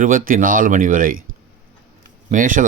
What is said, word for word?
இருபத்தி நாலு மணி வரை. மேஷ